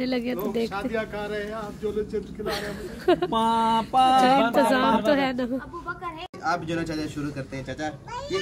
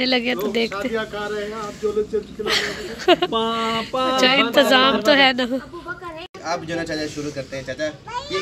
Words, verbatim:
लगे तो देखते अच्छा इंतजाम तो है ना। आप जो ना चाचा शुरू करते हैं चाचा।